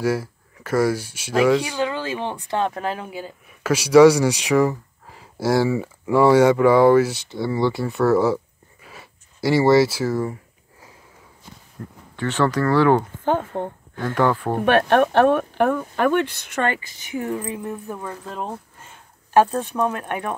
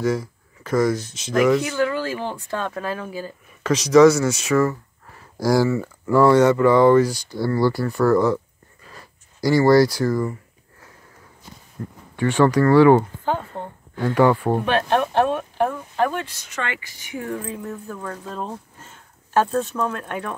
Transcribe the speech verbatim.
Because she does. Like, he literally won't stop, and I don't get it. Because she does, and it's true. And not only that, but I always am looking for uh, any way to do something little. Thoughtful. And thoughtful. But I, I, I, I would strike to remove the word little. At this moment, I don't